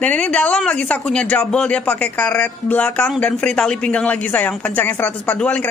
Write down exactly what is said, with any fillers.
Dan ini dalam lagi sakunya double, dia pakai karet belakang dan free tali pinggang lagi sayang. Pancangnya seratus empat puluh dua, link